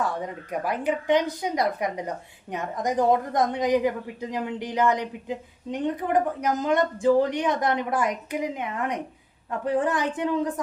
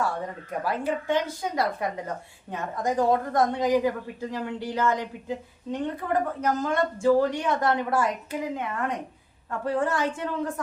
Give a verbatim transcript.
സാധനം എടുക്കുക. ഭയങ്കര ടെൻഷൻ്റെ ആൾക്കാരുണ്ടല്ലോ ഞാൻ, അതായത് ഓർഡർ തന്നു കഴിയാൽ ചിലപ്പോൾ പിറ്റ് ഞാൻ മിണ്ടിയില്ല, അല്ലെങ്കിൽ പിറ്റ് നിങ്ങൾക്ക് ഇവിടെ നമ്മളെ ജോലി അതാണ്, ഇവിടെ അയക്കൽ തന്നെയാണ്. അപ്പോൾ ഒരാഴ്ച നമുക്ക്